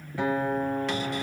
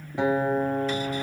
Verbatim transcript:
(no speech)